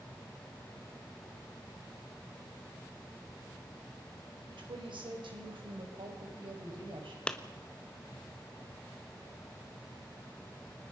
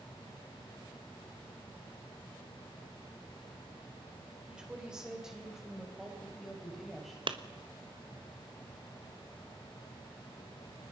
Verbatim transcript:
twenty seventeen between the Pope and the other day, actually.